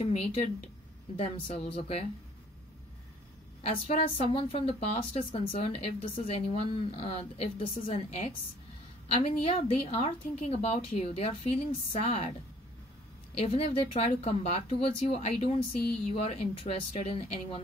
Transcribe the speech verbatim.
mated themselves, okay? As far as someone from the past is concerned, if this is anyone, uh, if this is an ex, I mean, yeah, they are thinking about you. They are feeling sad. Even if they try to come back towards you, I don't see you are interested in anyone